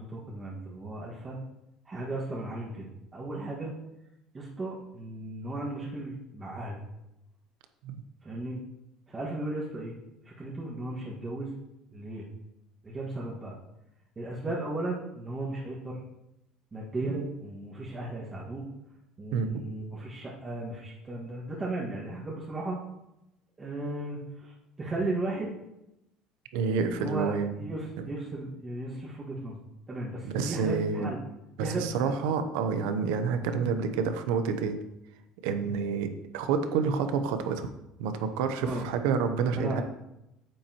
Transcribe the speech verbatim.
توقد من عنده هو الفا حاجه اصلا عنده كده. اول حاجه يا اسطى ان هو عنده مشاكل مع اهله، فاهمني؟ فالفا بيقول يا اسطى ايه فكرته ان هو مش هيتجوز. ليه؟ لكام سبب بقى. الاسباب اولا ان هو مش هيقدر ماديا ومفيش اهل هيساعدوه ومفيش شقه مفيش الكلام ده ده تمام يعني حاجات بصراحه أه تخلي الواحد يقفل هو هو يفصل يفصل يصرف وجهه نظر تمام. بس بس في حاجات حل في بس حاجات الصراحة اه يعني يعني انا اتكلمت قبل كده في نقطة ايه، ان خد كل خطوة بخطوتها، ما تفكرش في اه حاجة ربنا شايلها. انا